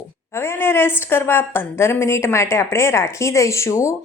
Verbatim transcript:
હવે આને રેસ્ટ કરવા પંદર મિનિટ માટે આપણે રાખી દઈશું.